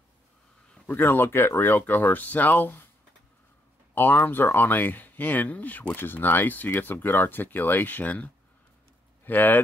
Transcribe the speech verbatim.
We're going to look at Ryoko herself. Arms are on a hinge, which is nice. You get some good articulation. Head